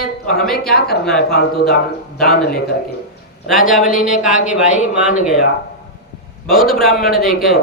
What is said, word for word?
तो हमें क्या करना है फालतू दान दान लेकर के। राजा बलि ने कहा कि भाई मान गया। बहुत ब्राह्मण देखे